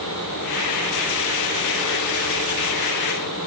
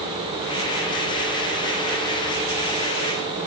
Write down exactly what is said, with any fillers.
(no speech)